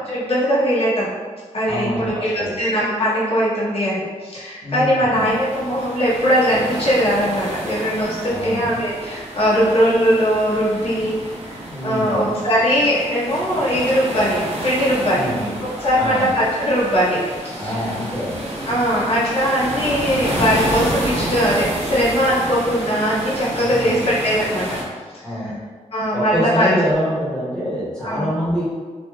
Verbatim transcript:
కొంచెం ఇబ్బందిగా ఫీలయితాను. అరే! ఇప్పుడు అవునవును. అసలు వీళ్ళొస్తే నాకు పనెక్కువైతుంది అని. కానీ మా హ్మ్. నాయనమ్మ మొహంలో ఎప్పుడు అది కనిపించేది కాదనమాట. ఎవరైనా వస్తుంటే హుహు. ఆమె ఆహ్, రుబ్రోలులో రుబ్బి ఆహ్, హ్మ్. ఒకసారి ఏమో ఇది రుబ్బాలి, పిండి రుబ్బాలి. హ్మ్. ఒకసారి మళ్ళా ఆ! పచ్చడి రుబ్బాలి. ఆ! అంతే. ఆ! అట్లా అన్నీ వారి కోసం ఇష్ట అదే శ్రమ అనుకోకుండా అన్నీ చక్కగా చేసి పెట్టేదనమాట. అవును. ఆ! మళ్ళా ఒక్కోసారి వాళ్ళు ఎలా ఉంటదంటే, అవును. చాలామంది